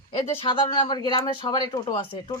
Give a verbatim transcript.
এই যে সাধারণ আমার গ্রামের সবারই টোটো আছে।